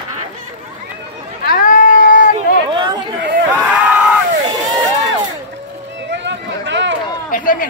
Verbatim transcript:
Este es mi